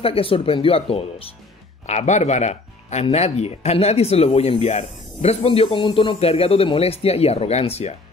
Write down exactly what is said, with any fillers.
que sorprendió a todos. A Bárbara, a nadie, a nadie se lo voy a enviar, respondió con un tono cargado de molestia y arrogancia.